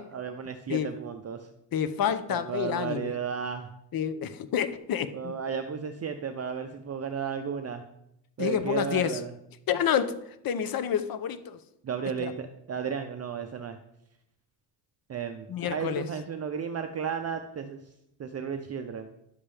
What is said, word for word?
Ahora pone siete puntos. Te falta ver anime. Te... Oh, ya puse siete para ver si puedo ganar alguna. Dije que pongas diez. Tenant, de mis animes favoritos. Gabriel, leíste. Adrián, no, esa no es. Eh, Miércoles. Grimar, Clannad, The Cerulean Children.